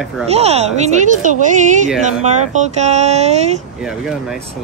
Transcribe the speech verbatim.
I forgot yeah, about that. we it's needed like, the weight, yeah, the marble okay. guy. Yeah, we got a nice little